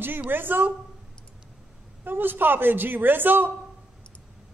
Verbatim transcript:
G Rizzo? What's poppin', G Rizzo?